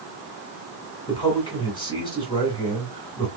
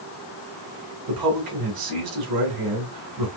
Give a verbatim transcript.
The publican had seized his right hand, the